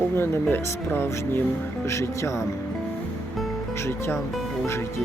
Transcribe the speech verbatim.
наповненими справжнім життям, життям Божих дітей.